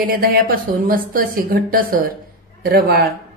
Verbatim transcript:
दह्यापासून मस्त अशी घट्टसर रवाळ